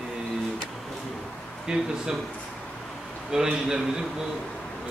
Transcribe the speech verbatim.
Bir kısım öğrencilerimizin bu